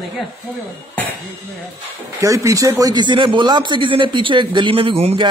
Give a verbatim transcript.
क्या पीछे कोई किसी ने बोला आपसे, किसी ने पीछे गली में भी घूम के